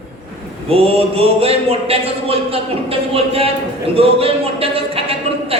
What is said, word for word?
दो दोघे मोठ्याच बोलतात मोठ्याच बोलतात दोघे मोठ्याच खात्यात पण